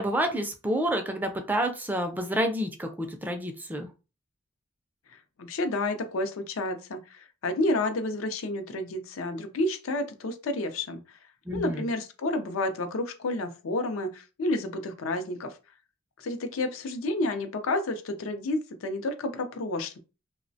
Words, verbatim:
Бывают ли споры, когда пытаются возродить какую-то традицию? Вообще, да, и такое случается. Одни рады возвращению традиции, а другие считают это устаревшим. Ну, Мгм. например, споры бывают вокруг школьной формы или забытых праздников. Кстати, такие обсуждения, они показывают, что традиция– это не только про прошлое.